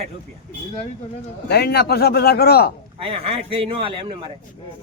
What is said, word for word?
ત્રણ ના પસા પસા કરો અહીંયા હાથ થઈ ન હાલે એમને મારે